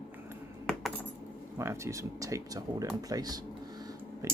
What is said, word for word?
Might have to use some tape to hold it in place.